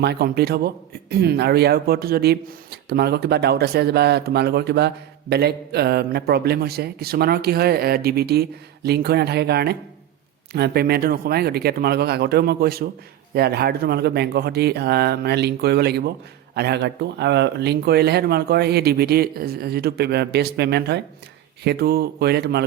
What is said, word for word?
মই কমপ্লিট হ'ব আৰু ইয়াৰ ওপৰতো যদি তোমালোকৰ কিবা ডাউট আছে বা তোমালোকৰ কিবা বেলেগ মানে প্ৰব্লেম হৈছে কিছুমানৰ কি হয় ডিবিটি লিংক হৈ নাথাকে কাৰণে পেমেণ্টটো নোসোমায় গতিকে তোমালোকক আগতেও মই কৈছোঁ যে আধাৰটো তোমালোকে বেংকৰ সৈতে মানে লিংক কৰিব লাগিব আধাৰ কাৰ্ডটো আৰু লিংক কৰিলেহে তোমালোকৰ এই ডিবিটি যিটো বেষ্ট পেমেণ্ট হয় সেইটো কৰিলে তোমালোকৰ